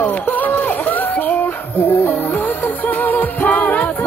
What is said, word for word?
어.